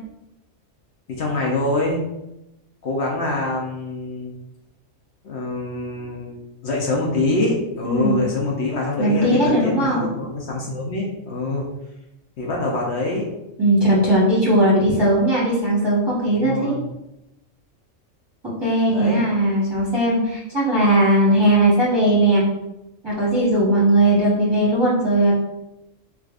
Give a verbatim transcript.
Thì trong ngày thôi, cố gắng là um, dậy sớm một tí, ừ, ừ. dậy sớm một tí và xong đấy tí hết rồi đúng không? Sáng sớm ấy, ừ. Thì bắt đầu vào đấy. Ừ, chuẩn chuẩn đi chùa là phải đi sớm nha, đi sáng sớm không khí rất thích. Ok, thế đấy. là cháu xem chắc là hè này sẽ về nè, là có gì rủ mọi người được thì về luôn rồi